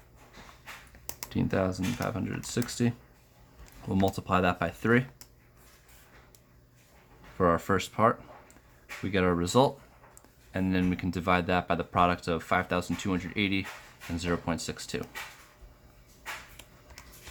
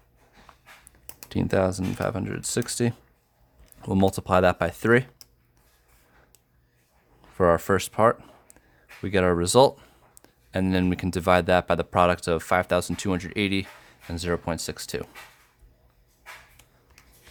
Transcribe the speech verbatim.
fifteen thousand five hundred sixty. We'll multiply that by three for our first part. We get our result, and then we can divide that by the product of five thousand two hundred eighty and zero point six two.